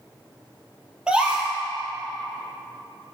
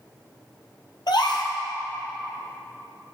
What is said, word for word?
(no speech)